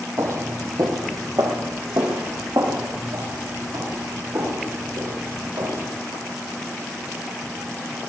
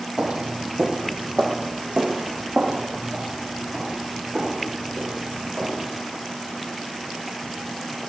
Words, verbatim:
(no speech)